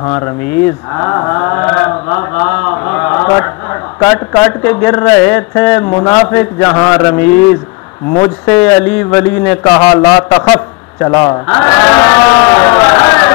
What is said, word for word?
हाँ Ramiz cut cut cut के गिर रहे थे मुनाफिक जहाँ रमीज, मुझसे अली वली ने कहा ला तखफ चला।